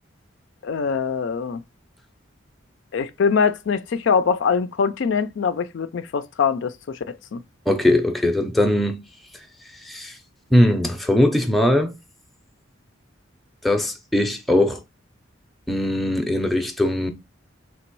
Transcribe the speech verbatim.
Äh, Ich bin mir jetzt nicht sicher, ob auf allen Kontinenten, aber ich würde mich fast trauen, das zu schätzen. Okay, okay, dann, dann hm, vermute ich mal, dass ich auch hm, in Richtung